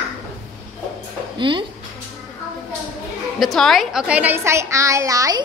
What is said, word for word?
Hmm? The toy? Okay, now you say I like.